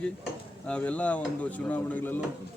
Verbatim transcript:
ನಾವೆಲ್ಲ ಒಂದು ಚುನಾವಣೆಗಳಲ್ಲೂ